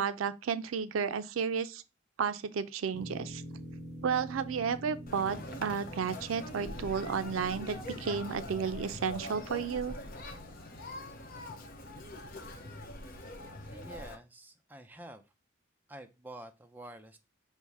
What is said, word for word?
product can trigger a serious positive changes. Well, have you ever bought a gadget or tool online that became a daily essential for you? Yes, I have. I bought a wireless